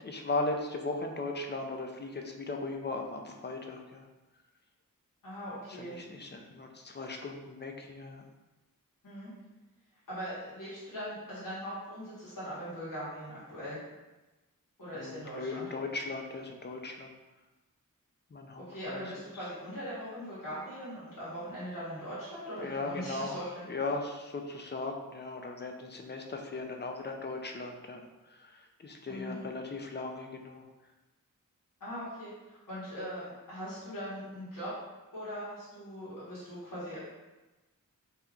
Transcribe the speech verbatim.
Ich war letzte Woche in Deutschland oder fliege jetzt wieder rüber am am Freitag, ja. Ist ja nicht nicht nur zwei Stunden weg hier, ja. Hm, nö, in Deutschland, der ist in Deutschland. Mein Hauptwohnsitz ist Ja, genau. Ja, sozusagen, ja. Oder während den Semesterferien dann auch wieder in Deutschland, ja. Die sind ja hier relativ lange genug.